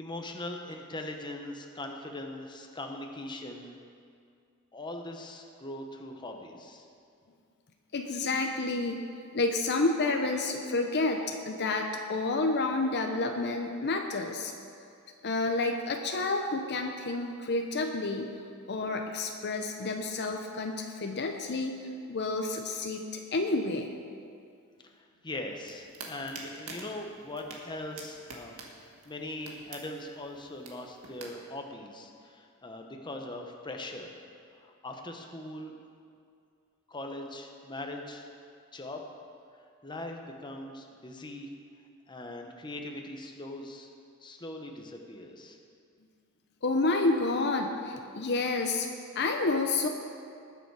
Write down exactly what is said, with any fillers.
Emotional intelligence, confidence, communication, all this grow through hobbies. Exactly. Like some parents forget that all round development matters. Uh, like a child who can think creatively or express themselves confidently will succeed anyway. Yes, and you know what else? Um, many adults also lost their hobbies uh, because of pressure. After school, college, marriage, job, life becomes busy and creativity slows slowly disappears. Oh my god, yes, I know so